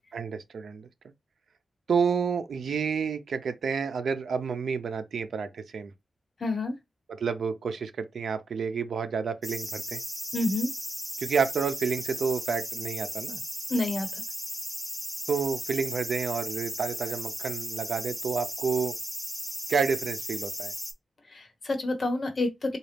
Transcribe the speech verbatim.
Understood, understood. तो ये क्या कहते हैं, अगर अब मम्मी बनाती हैं पराठे सेम, हाँ, हाँ। मतलब कोशिश करती हैं आपके लिए कि बहुत ज़्यादा फिलिंग भर दें, हुँ, हुँ। क्योंकि आफ्टर ऑल फिलिंग से तो फैट नहीं आता ना, नहीं आता। तो फिलिंग भर दें और ताज़ा-ताज़ा मक्खन लगा दें, तो आपको क्या डिफरेंस फ़ील होता है? सच बताऊँ ना, एक तो कि